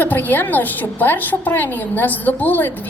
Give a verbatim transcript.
Приємно, що першу премію в нас здобули дві